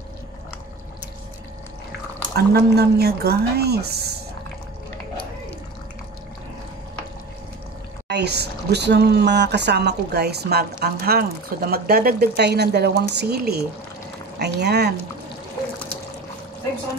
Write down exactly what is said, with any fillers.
Ang namnam niya, guys. Guys, gusto ng mga kasama ko, guys, mag-anghang. So, na magdadagdag tayo ng dalawang sili. Ayan.